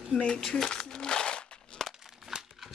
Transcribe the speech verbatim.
matrix